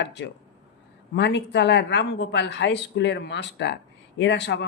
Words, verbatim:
আর্য, মানিকতলার Ramgopal high স্কুলের master, এরা সব